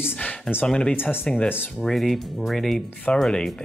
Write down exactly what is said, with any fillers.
And so I'm going to be testing this really, really thoroughly.